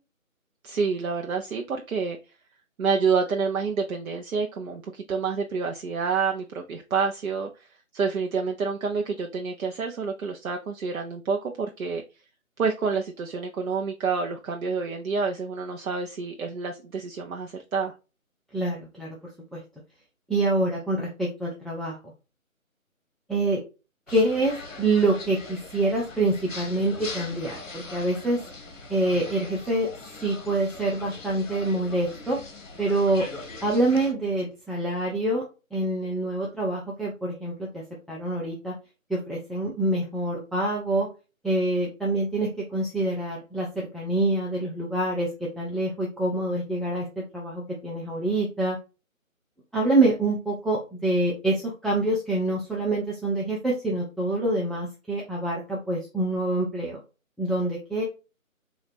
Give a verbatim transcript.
Sí, la verdad sí, porque me ayudó a tener más independencia y como un poquito más de privacidad, mi propio espacio. So, definitivamente era un cambio que yo tenía que hacer, solo que lo estaba considerando un poco porque, pues, con la situación económica o los cambios de hoy en día, a veces uno no sabe si es la s- decisión más acertada. Claro, claro, por supuesto. Y ahora con respecto al trabajo, eh, ¿qué es lo que quisieras principalmente cambiar? Porque a veces, eh, el jefe sí puede ser bastante molesto, pero háblame del salario en el nuevo trabajo que, por ejemplo, te aceptaron ahorita, te ofrecen mejor pago, eh, también tienes que considerar la cercanía de los lugares, qué tan lejos y cómodo es llegar a este trabajo que tienes ahorita. Háblame un poco de esos cambios que no solamente son de jefe, sino todo lo demás que abarca, pues, un nuevo empleo. ¿Dónde qué?